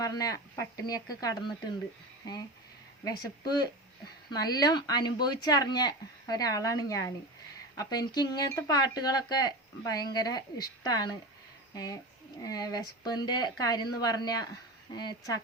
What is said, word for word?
പറഞ്ഞ പട്ടിണിയൊക്കെ കടന്നിട്ടുണ്ട്. ഏഹ് വിശപ്പ് നല്ല അനുഭവിച്ചറിഞ്ഞ ഒരാളാണ് ഞാൻ. അപ്പം എനിക്ക് ഇങ്ങനത്തെ പാട്ടുകളൊക്കെ ഭയങ്കര ഇഷ്ടമാണ്. വിശപ്പിൻ്റെ കാര്യം എന്ന് പറഞ്ഞാൽ ചക്ക